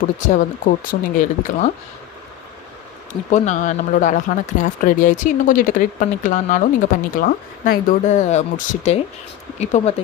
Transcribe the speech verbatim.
பிடிச்ச வந்து கோட்ஸும் நீங்கள் எழுதிக்கலாம். இப்போது நான் நம்மளோட அழகான கிராஃப்ட் ரெடி ஆகிடுச்சு. இன்னும் கொஞ்சம் டெக்கரேட் பண்ணிக்கலான்னாலும் நீங்கள் பண்ணிக்கலாம். நான் இதோட முடிச்சுட்டேன். இப்போ பார்த்திங்கன்னா